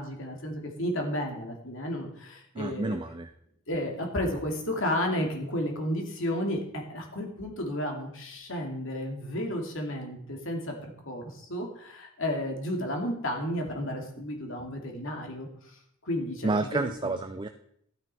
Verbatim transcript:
nel senso che è finita bene alla fine, eh, non Ah, meno ehm, male. ehm, ha preso questo cane che in quelle condizioni e a quel punto dovevamo scendere velocemente, senza percorso, ehm, giù dalla montagna per andare subito da un veterinario. Quindi cioè Ma il cane stava sanguina